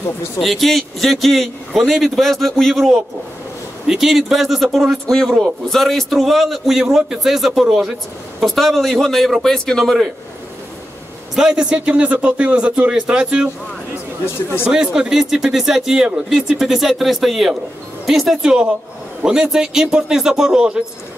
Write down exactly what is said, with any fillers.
який, який вони відвезли у Європу. Який відвезли Запорожець у Європу. Зареєстрували у Європі цей Запорожець, поставили його на європейські номери. Знаєте, скільки вони заплатили за цю реєстрацію? Близько двісті п'ятдесят євро, двісті п'ятдесят - триста євро. Після цього вони цей імпортний Запорожець